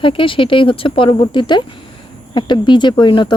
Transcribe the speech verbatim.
থাকে সেটাই হচ্ছে পরবর্তীতে একটা বীজে পরিণত